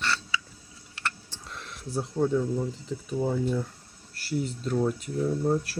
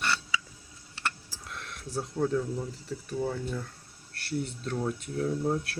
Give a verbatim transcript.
Заходимо в блок детектування шість дротів, я бачу.